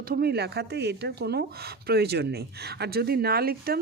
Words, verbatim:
প্রথমেই লেখাতে এটার কোনো প্রয়োজন নেই। আর যদি না লিখতাম